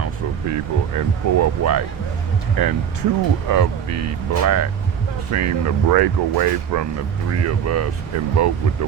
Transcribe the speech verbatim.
council people in poor white. And two of the black seemed to break away from the three of us and vote with the